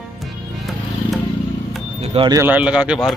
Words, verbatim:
गाड़ियां लाइन लगा के बाहर